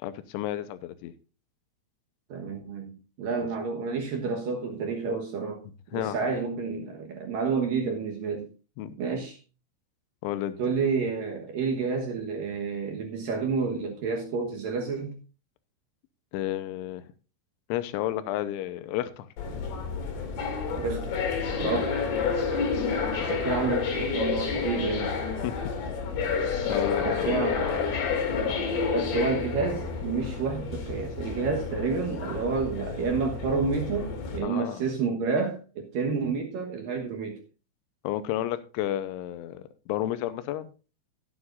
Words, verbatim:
ألف وتسعمية وتسعة وتلاتين. تمام. لا معلومة ماليش في الدراسات والتاريخ أوي الصراحة، بس اه عادي ممكن يعني معلومة جديدة بالنسبة لي. م- ماشي. ولد. تقول لي آه، إيه الجهاز اللي, آه، اللي بنستخدمه لقياس قوة الزلازل؟ آه، ماشي هقول لك عادي، ريختر. ريختر. صح. في عندك نقطة صحيحة يعني. طيب بس هو بس هو الجهاز مش وحدة القياس، الجهاز تقريبا اللي هو يا إما الباروميتر يا إما اه السيسموجراف الترموميتر الهيدروميتر. ممكن أقول لك آه، باروميتر مثلا.